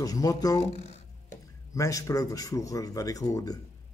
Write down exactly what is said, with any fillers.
Als motto: mijn spreuk was vroeger wat ik hoorde.